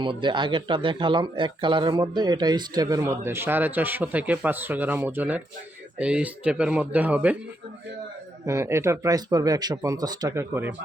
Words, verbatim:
মধ্যে আগেরটা দেখালাম এক কালারের মধ্যে, এটা স্টেপের মধ্যে সাড়ে চারশো থেকে পাঁচশো গ্রাম ওজনের এই স্টেপের মধ্যে হবে। এটার প্রাইস পড়বে একশো পঞ্চাশ টাকা করে।